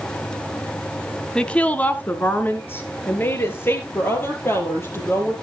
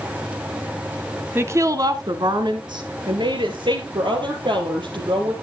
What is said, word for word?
They killed off the varmints and made it safe for other fellers to go with